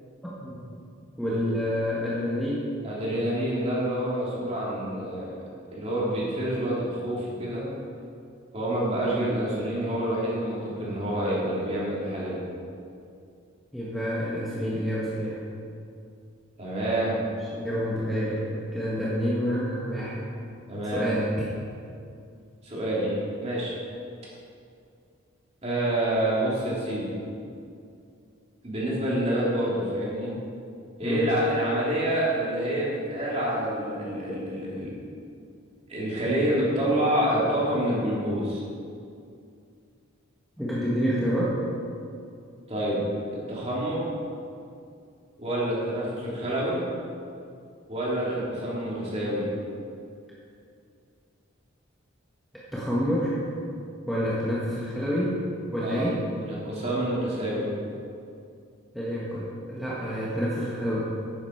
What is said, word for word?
والأدرينالين. الادرينالين ده اللي هو مسؤول عن آه، اللي هو بيتفرز وقت الخوف وكده. هو ما بقاش غير الانسولين هو الوحيد المنطقي ان هو يبقى اللي بيعمل الحاجه دي. يبقى الأنسولين إجابة صحيحة. تمام. مش إجابة منطقية كده. كده أنت اتنين واحد. تمام. سؤالك. سؤالي ماشي. آه بص يا سيدي، بالنسبه للنبات برضه فاهمني، ايه مم. الع- العمليه اللي هي بتتقال على ال ال ال ال ال الخليه بتطلع الطاقه من الجلوكوز؟ ممكن تديني اختيارات؟ طيب، التخمر ولا التنفس الخلوي ولا الانقسام المتساوي؟ التخمر ولا التنفس الخلوي ولا اه، إيه؟ الانقسام المتساوي. الانق... لا، التنفس الخلوي.